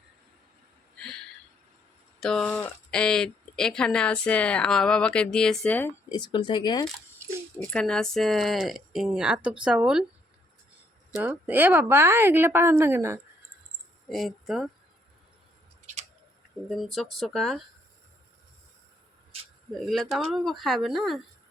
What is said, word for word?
তো এই এখানে আছে আমার বাবাকে দিয়েছে স্কুল থেকে, এখানে আছে আতপ চাউল। তো এ বাবা এগুলো পারান না কেনা, এই তো একদম চকচকা, এগুলো তো আমার বাবা খাবে না।